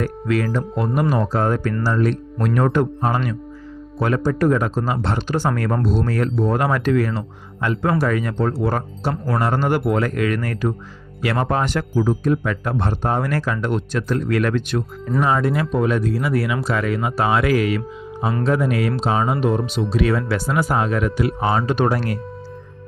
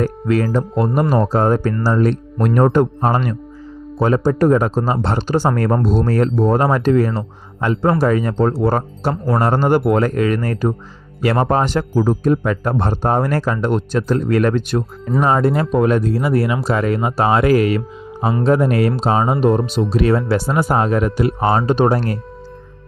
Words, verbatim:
വീണ്ടും ഒന്നും നോക്കാതെ പിന്നള്ളി മുന്നോട്ട് അണഞ്ഞു. കൊലപ്പെട്ടു കിടക്കുന്ന ഭർത്തൃ സമീപം ഭൂമിയിൽ ബോധമറ്റ് വീണു. അല്പം കഴിഞ്ഞപ്പോൾ ഉറക്കം ഉണർന്നതുപോലെ എഴുന്നേറ്റു. യമപാശ കുടുക്കിൽപ്പെട്ട ഭർത്താവിനെ കണ്ട് ഉച്ചത്തിൽ വിലപിച്ചു. പെണ്ണാടിനെ പോലെ ദീനദീനം കരയുന്ന താരയെയും അംഗദനെയും കാണുന്തോറും സുഗ്രീവൻ വ്യസനസാഗരത്തിൽ ആണ്ടു തുടങ്ങി.